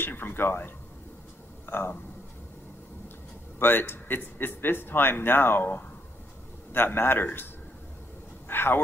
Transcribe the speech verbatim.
from God. Um, but it's, it's this time now that matters. How